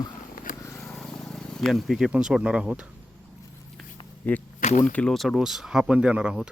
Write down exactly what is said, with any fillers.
N P के पण सोडणार आहोत. एक दोन किलोचा डोस हा पण देणार आहोत.